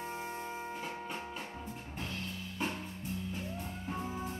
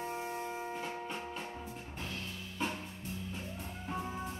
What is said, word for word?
(no speech)